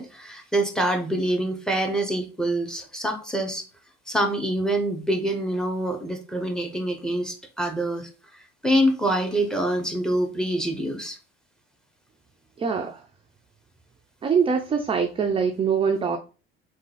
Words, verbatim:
They start believing fairness equals success. Some even begin, you know, discriminating against others. Pain quietly turns into prejudice. Yeah, I think that's the cycle like no one talks